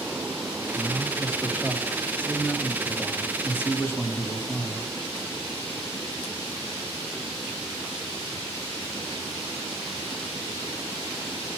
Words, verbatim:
Now let's push up, bring that into the bar and see which one you will find.